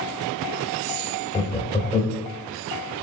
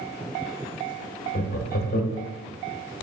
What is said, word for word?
(no speech)